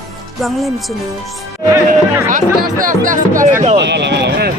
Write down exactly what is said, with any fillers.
Bangla মিশনার্স।